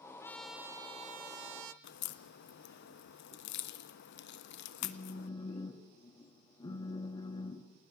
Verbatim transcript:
(no speech)